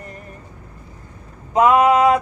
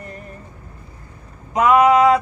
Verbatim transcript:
बात